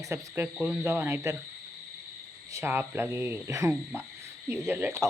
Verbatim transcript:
Subscribe करून जावा, नाहीतर शाप लागेल. युजरला